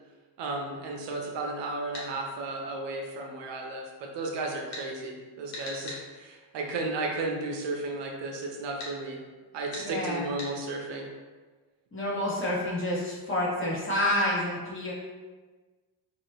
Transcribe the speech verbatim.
Um, and so it's about an hour and a half uh, away from where I live. But those guys are crazy. Those guys, I couldn't, I couldn't do surfing like this. It's not for me. I'd stick to Yeah. normal surfing. Normal surfing just for exercise and clear.